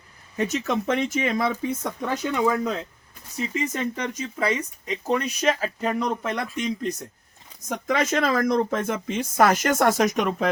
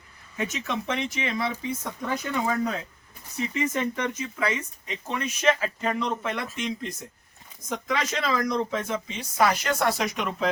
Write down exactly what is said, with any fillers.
ह्याची कंपनीची M R P सतराशे नव्याण्णव आहे. सिटी सेंटरची प्राइस एकोणीसशे अठ्ठ्याण्णव रुपयाला तीन पीस आहे. सतराशे नव्याण्णव रुपयाचा पीस सहाशे सहासष्ट रुपये